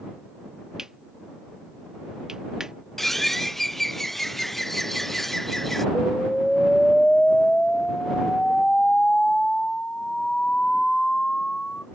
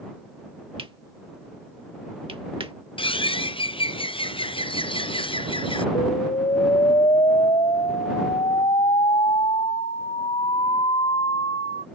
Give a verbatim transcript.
(no speech)